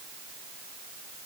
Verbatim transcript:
(no speech)